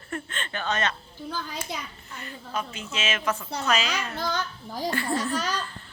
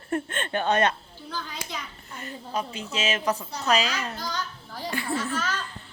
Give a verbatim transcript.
เอาจ้ะเอาปีเจประสบภัยเนาะน้อยจะสาระ